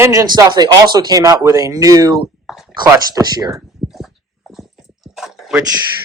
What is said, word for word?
engine stuff, they also came out with a new clutch this year, which